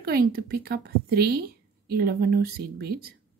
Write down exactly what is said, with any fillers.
I'm going to pick up three eleven oh seed beads.